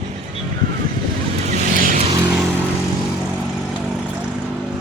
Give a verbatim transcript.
(no speech)